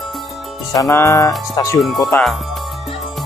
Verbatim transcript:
Di sana stasiun kota.